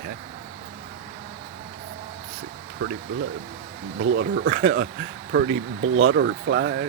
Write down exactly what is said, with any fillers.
Pretty blood, blooder, pretty blutterfly.